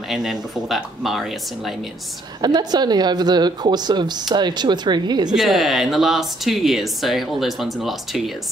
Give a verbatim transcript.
And then before that, Marius in Les Mis. And that's only over the course of, say, two or three years, isn't it? Yeah, in the last two years. So all those ones in the last two years.